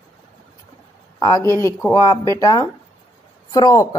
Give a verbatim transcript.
आगे लिखो आप बेटा फ्रॉक।